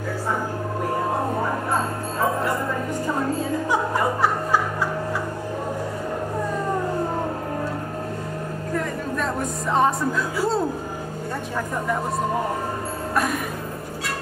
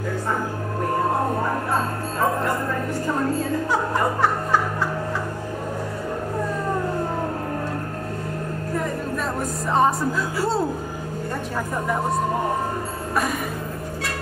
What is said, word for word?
There's some way out. Oh my God. Oh, no. Somebody's coming in. that, that was awesome. Ooh, I thought that was the wall.